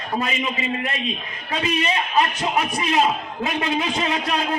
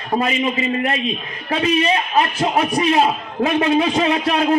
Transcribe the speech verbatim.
हमारी नौकरी मिल जाएगी। कभी ये आठ सौ अस्सी का लगभग नौ सौ का चार गुना